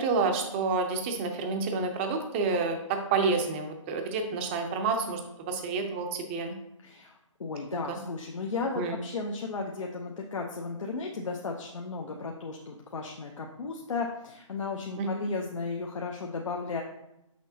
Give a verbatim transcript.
Решила, что действительно ферментированные продукты так полезны. Вот, э, где ты нашла информацию, может, кто посоветовал тебе? Ой, да, Как-то. слушай, ну я вот М. вообще начала где-то натыкаться в интернете достаточно много про то, что вот квашеная капуста, она очень Мгм. полезна, ее хорошо добавлять.